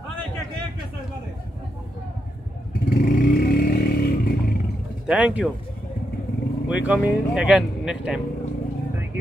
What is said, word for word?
Thank you. We come in again next time.